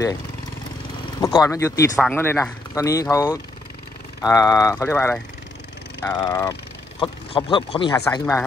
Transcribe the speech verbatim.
เมื่อก่อนมันอยู่ติดฝั่งนั่นเลยนะตอนนี้เขาเอ่อเขาเรียกว่าอะไรเอ่อเขาเขาเพิ่มเขามีหาดทรายขึ้นมา